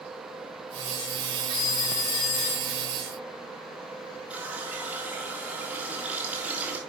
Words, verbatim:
(no speech)